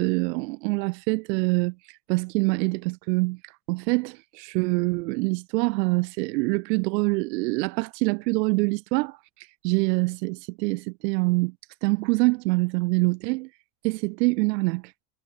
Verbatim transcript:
Heu, on on l'a faite, heu, parce qu'il m'a aidée, parce qu'en fait, je l'histoire, heu, c'est le plus drôle la partie la plus drôle de l'histoire, j'ai, heu, c'est c'était c'était, hem, c'était un cousin qui m'a réservé l'hôtel et c'était une arnaque.